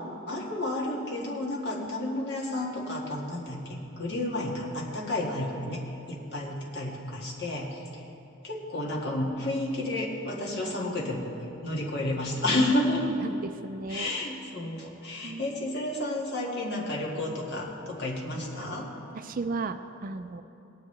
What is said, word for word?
あるはあるけど、なんか食べ物屋さんとか、あとはなんだっけ、グリューワインか、あったかいワインがね、いっぱい売ってたりとかして、結構なんか、うん、雰囲気で私は寒くても乗り越えれました。そうなんですね。そう。え、千鶴さん最近なんか旅行とか、どっか行きました？私は、あの、